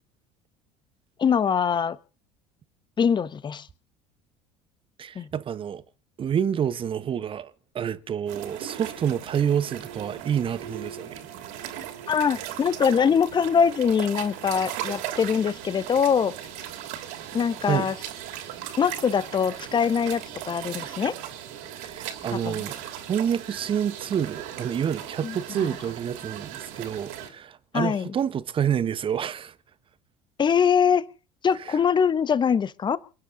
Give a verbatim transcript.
今は Windows です。うん。やっぱあの、Windows の方が、えっと、ソフトの対応数とかはいいなと思うんですよね。ああ、なんか何も考えずになんかやってるんですけれど、なんはい。か Mac だと使えないやつとかあるんですね。あの、多分。翻訳支援ツール、あの、いわゆるキャットツールと呼ぶやつなんですけど、あれはい。ほとんど使えないんですよ。ええ、じゃあ困るんじゃないんですか？